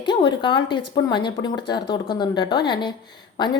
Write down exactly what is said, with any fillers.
ഒരു കാൽ ടീസ്പൂൺ മഞ്ഞൾപ്പൊടിയും കൂടെ ചേർത്ത് കൊടുക്കുന്നുണ്ട് കേട്ടോ. ഞാൻ മഞ്ഞൾ